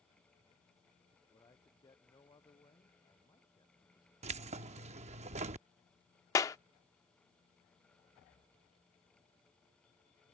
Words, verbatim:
What I could get no other way, I might get from this place.